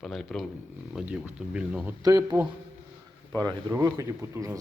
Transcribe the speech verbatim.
Панель приладів автомобільного типу, пара гідровиходів, потужна